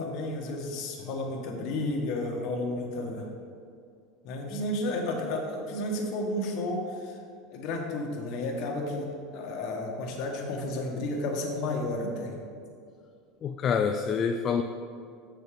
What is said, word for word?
também, às vezes rola muita briga, rola muita, né? Principalmente, principalmente se for algum show gratuito, né? E acaba que a quantidade de confusão e briga acaba sendo maior até. Pô, cara, você falou